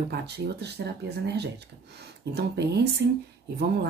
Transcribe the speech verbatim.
homeopatia e outras terapias energéticas. Então pensem e vamos lá.